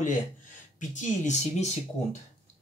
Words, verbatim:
более пяти или семи секунд.